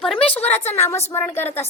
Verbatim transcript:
परमेश्वराचं नामस्मरण करत असताना